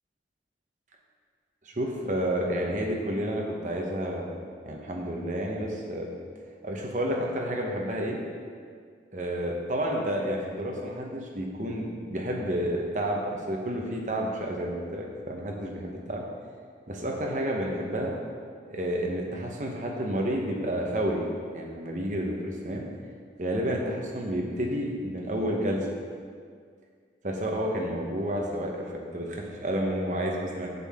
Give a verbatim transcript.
شوف آه، يعني هي دي الكلية اللي أنا كنت عايزها، يعني الحمد لله يعني. بس آه، أبقى شوف أقول لك أكتر حاجة بحبها إيه. آه، طبعا أنت يعني في الدراسة محدش بيكون بيحب التعب، أصل كله فيه تعب وشقة زي ما قلت لك، فمحدش بيحب التعب. بس أكتر حاجة بنحبها آه، إن التحسن في حالة المريض بيبقى فوري. يعني لما بيجي لدكتور السنان غالبا التحسن بيبتدي من أول جلسة، فسواء هو كان موجوع، سواء ف- انت بتخفف ألمه، عايز مثلا